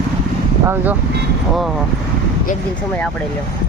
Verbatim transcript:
આમ જો ઓહો એક દિન સમય આપણે લ્યો